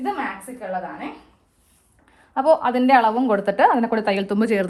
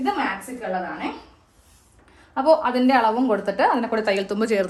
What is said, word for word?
ഇത് മാക്സിക്കുള്ളതാണ്. അപ്പോൾ അതിൻ്റെ അളവും കൊടുത്തിട്ട് അതിനെ കൂടി തയ്യൽ തുമ്പ് ചേർത്ത്